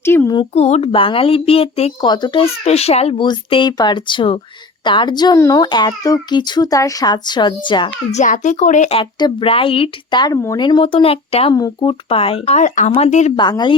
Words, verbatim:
একটি মুকুট বাঙালি বিয়েতে কতটা স্পেশাল বুঝতেই পারছো। তার জন্য এত কিছু তার সাজসজ্জা, যাতে করে একটা ব্রাইড তার মনের মতন একটা মুকুট পায়। আর আমাদের বাঙালি